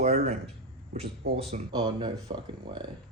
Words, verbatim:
wearing, which is awesome. Oh, no fucking way.